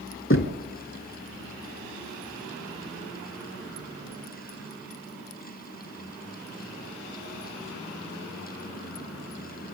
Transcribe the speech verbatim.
(no speech)